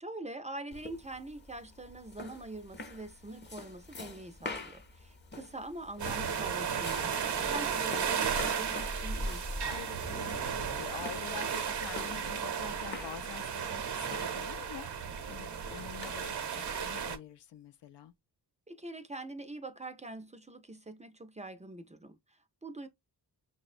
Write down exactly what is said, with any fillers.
Şöyle, ailelerin kendi ihtiyaçlarına zaman ayırması ve sınır koyması dengeyi sağlıyor. Kısa ama anlamlı paylaşımlar, bazıları özellikle için ilişkileri etkiliyor. E, aileler tabii kendini kapatırken bazen susmak isteyebilir ama e, onunla vakit nasıl önerirsin mesela? Bir kere kendine iyi bakarken suçluluk hissetmek çok yaygın bir durum. Bu